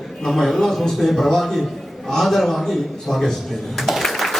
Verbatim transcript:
ನಮ್ಮ ಎಲ್ಲ ಸಂಸ್ಥೆಯ ಪರವಾಗಿ ಆದರವಾಗಿ ಸ್ವಾಗತಿಸುತ್ತೇನೆ.